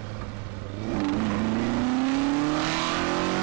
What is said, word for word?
(no speech)